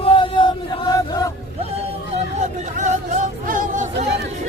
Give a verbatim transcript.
يا